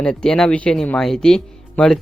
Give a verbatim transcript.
અને તેના વિશેની માહિતી મળતી